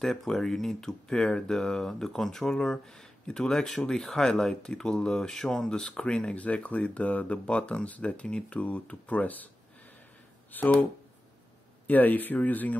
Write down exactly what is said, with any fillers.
step where you need to pair the, the controller, it will actually highlight, it will uh, show on the screen exactly the, the buttons that you need to, to press. So yeah, if you're using a